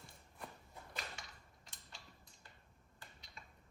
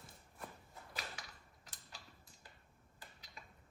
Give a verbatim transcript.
(no speech)